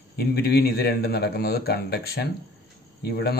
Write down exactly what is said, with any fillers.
In between ഇത് രണ്ടും നടക്കുന്നത് കണ്ടക്ഷൻ. ഇവിടെ